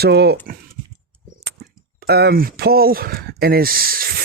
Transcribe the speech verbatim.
So, um, Paul, in his